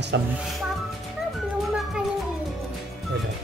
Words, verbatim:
Sam. Papa belum makan yang ini.